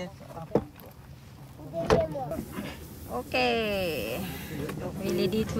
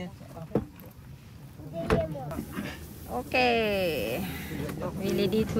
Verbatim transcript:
Oke, untuk pilih di